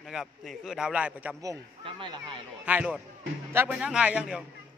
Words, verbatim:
นะครับนี่คือดาวไล่ประจำวงจะไม่ละหายโหลดหายโหลดจักเป็นยังหายอย่างเดียว